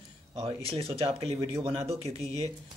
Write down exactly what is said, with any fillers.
और इसलिए सोचा आपके लिए वीडियो बना दो, क्योंकि ये